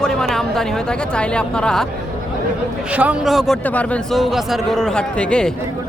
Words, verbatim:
পরিমাণে আমদানি হয়ে থাকে, চাইলে আপনারা সংগ্রহ করতে পারবেন চৌগাছার গরুর হাট থেকে।